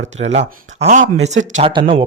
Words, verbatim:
ಮಾಡ್ತಿರಲ್ಲ ಆ message chat ಅನ್ನು